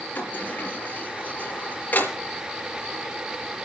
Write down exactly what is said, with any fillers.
(no speech)